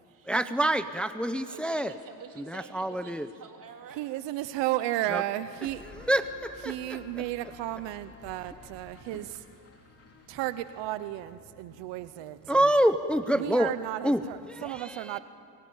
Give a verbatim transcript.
That's right. That's what he said. And that's all it is. He is in his hoe era. He he made a comment that uh, his target audience enjoys it. Oh, oh, good we Lord. Are not Ooh. As tar- some of us are not